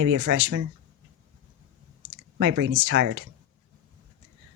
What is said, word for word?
Maybe a freshman. My brain is tired.